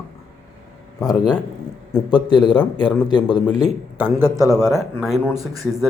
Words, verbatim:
பாருங்கள், முப்பத்தேழு கிராம் இரநூத்தி ஐம்பது மில்லி தங்கத்தில் வர nine one six is the